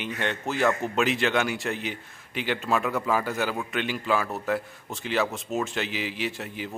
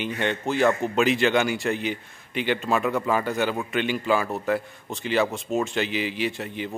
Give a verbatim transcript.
नहीं है, कोई आपको बड़ी जगह नहीं चाहिए, ठीक है। टमाटर का प्लांट है ज़रा वो ट्रेलिंग प्लांट होता है, उसके लिए आपको सपोर्ट चाहिए, ये चाहिए वो